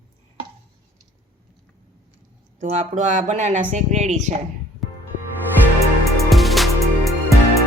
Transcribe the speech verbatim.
તો આપણો આ બનાના શેક રેડી છે.